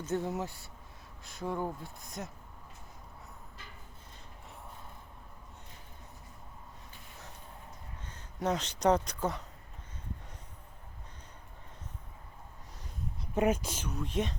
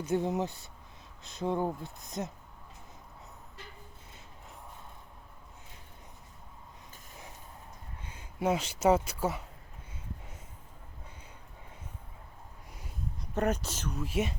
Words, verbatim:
Дивимось, що робиться. Наш татко працює.